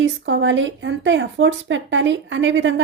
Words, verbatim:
తీసుకోవాలి, ఎంత ఎఫర్ట్స్ పెట్టాలి అనే విధంగా